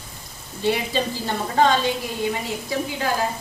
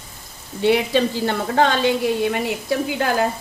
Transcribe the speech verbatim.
डेढ़ चमची नमक डाल लेंगे। ये मैंने एक चमची डाला है।